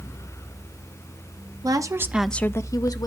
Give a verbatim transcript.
Lazarus answered that he was